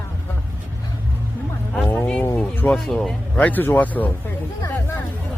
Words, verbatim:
오, 좋았어. 라이트 좋았어.